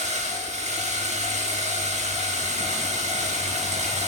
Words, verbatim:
(no speech)